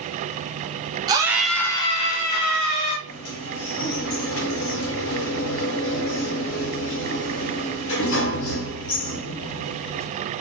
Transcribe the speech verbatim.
(no speech)